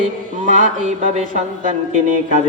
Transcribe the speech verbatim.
মা এইভাবে সন্তানকে নিয়ে কাজে